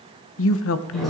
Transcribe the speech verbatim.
You've helped me